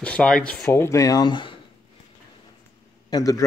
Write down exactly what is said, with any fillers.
The sides fold down and the